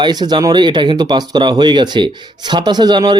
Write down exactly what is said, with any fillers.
বাইশে জানুয়ারি এটা কিন্তু পাস করা হয়ে গেছে। সাতাশে জানুয়ারি